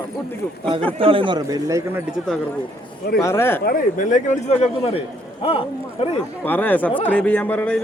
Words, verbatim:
തകർത്ത് കളയെന്ന് പറയാം. ബെല്ലൈക്കൺ അടിച്ച് തകർക്കും. പറ സബ്സ്ക്രൈബ് ചെയ്യാൻ പറയണ.